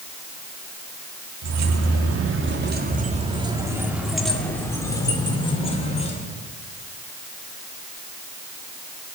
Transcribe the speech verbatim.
(no speech)